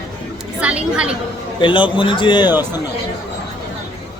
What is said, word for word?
సలీం హలీం పెళ్ళవక ముందు నుంచి వస్తున్నా.